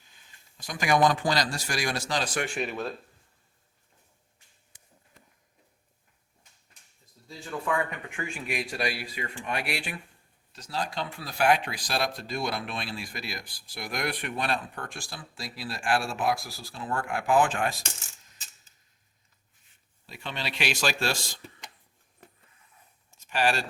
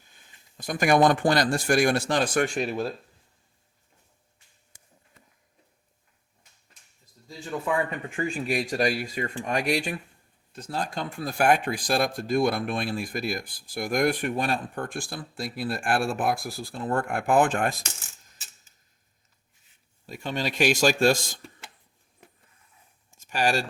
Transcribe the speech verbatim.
Something I want to point out in this video, and it's not associated with it, is the digital firing pin protrusion gauge that I use here from iGaging. Does not come from the factory set up to do what I'm doing in these videos. So those who went out and purchased them thinking that out of the box this was going to work, I apologize. They come in a case like this. It's padded.